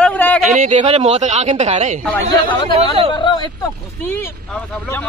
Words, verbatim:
नहीं देखो जो मौत आंखें दिखा रहे। एक तो खुशी